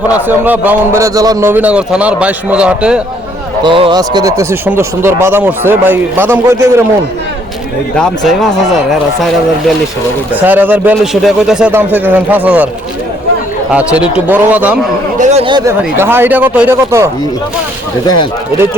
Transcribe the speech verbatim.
এখন আছি আমরা ব্রাহ্মণবাড়িয়া জেলার নবীনগর থানার বাইশ মোজা হাটে। তো আজকে দেখতেছি সুন্দর সুন্দর বাদাম উঠছে। ভাই বাদাম কয়টা করে মন? এই দাম চাই পাঁচ হাজার, এর চার হাজার বিয়াল্লিশশো টাকা। চার হাজার বিয়াল্লিশশো টাকা কইতাছে, দাম চাইতেছেন পাঁচ হাজার। আচ্ছা, এটা একটু বড় বাদাম। হ্যাঁ, এটা কত? এটা কত দেখেন, এটা একটু